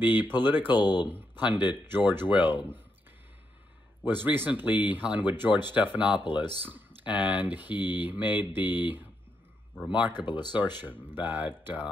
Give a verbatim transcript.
The political pundit George Will was recently on with George Stephanopoulos, and he made the remarkable assertion that uh,